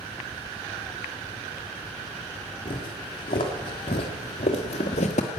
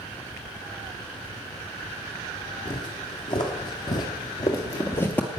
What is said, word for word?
(no speech)